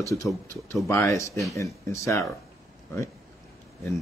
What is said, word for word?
to, to, to Tobias and, and, and Sarah, right?